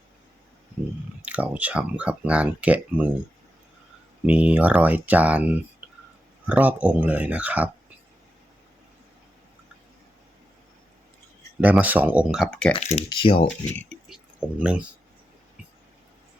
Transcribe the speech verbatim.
เก่าฉ่ำครับงานแกะมือมีรอยจานรอบองค์เลยนะครับได้มาสององค์ครับแกะเป็นเขี้ยวนี่อีกองค์นึง